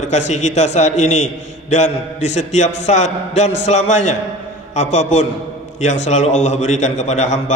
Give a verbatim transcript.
kasih kita saat ini dan di setiap saat dan selamanya, apapun yang selalu Allah berikan kepada hamba